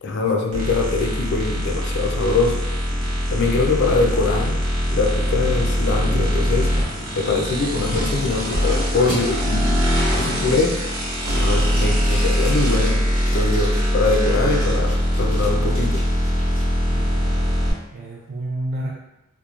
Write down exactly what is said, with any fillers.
ajá, lo hace muy característico y demasiado sabroso. También creo que para decorar le aplican cilantro, entonces me parece que con una noche que no se el pollo, puré, no, me quedaría muy bueno, pero digo, para decorar y para sazonar un poquito.